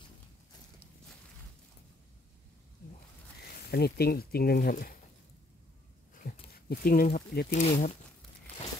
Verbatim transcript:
อันนี้ติ้งอีกติ้งหนึ่งครับอีกติ้งหนึ่งครับเดี๋ยวติ้งนี้ครับ